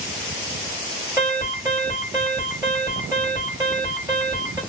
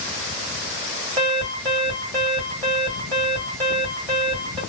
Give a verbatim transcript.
(no speech)